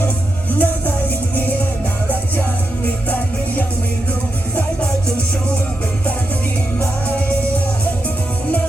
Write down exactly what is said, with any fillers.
หน้าตาอย่างเนี้ยน่ารักจังมีแฟนหรือยังไม่รู้สายตาเจ้าชู้เป็นแฟนเธอดีไหม